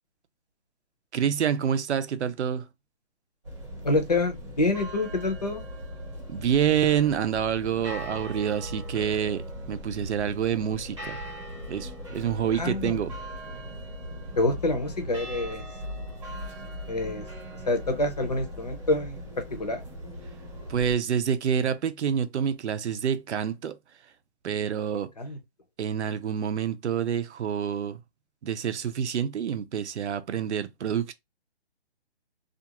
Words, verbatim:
Cristian, ¿cómo estás? ¿Qué tal todo? Hola Esteban, bien, ¿y tú? ¿Qué tal todo? Bien, andaba algo aburrido, así que me puse a hacer algo de música. Es, es un hobby que Ah, tengo. ¿te gusta la música? ¿Eres, eres, o sea, tocas algún instrumento en particular? Pues desde que era pequeño tomé clases de canto, pero Canto. en algún momento dejó de ser suficiente y empecé a aprender producción.